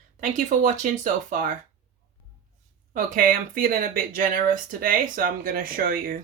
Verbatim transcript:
Thank you for watching so far. Okay, I'm feeling a bit generous today, so I'm going to show you.